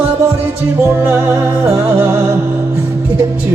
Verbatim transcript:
버릴지 몰라.